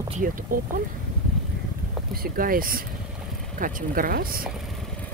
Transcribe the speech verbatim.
Yet open. You see, guys cutting grass.